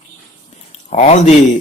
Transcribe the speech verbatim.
all the